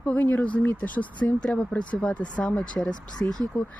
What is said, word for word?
Повинні розуміти, що з цим треба працювати саме через психіку,